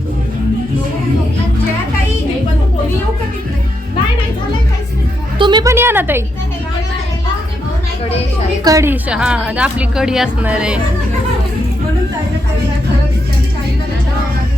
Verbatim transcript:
तुम्ही पण या ना ताई. कढी हा आपली कढी असणार आहे.